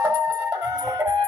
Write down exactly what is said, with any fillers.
(no speech)